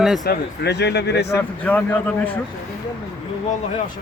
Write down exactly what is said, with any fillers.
Tabii. Reco ile bir resim. Artık camiada meşhur. Vallahi aşağı.